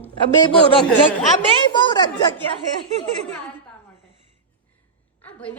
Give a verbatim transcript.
આ બે બહુ રકઝક આ બે બહુ રકઝક ક્યાં હે આ ભાઈ